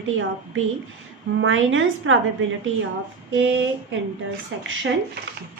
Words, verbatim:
of B minus probability of A intersection